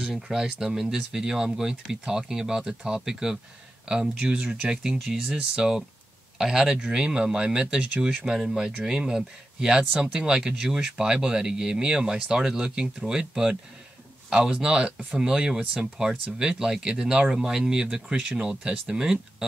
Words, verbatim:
in Christ. Um, in this video I'm going to be talking about the topic of um, Jews rejecting Jesus. So I had a dream. Um, I met this Jewish man in my dream. Um, he had something like a Jewish Bible that he gave me. Um, I started looking through it, but I was not familiar with some parts of it. Like, it did not remind me of the Christian Old Testament.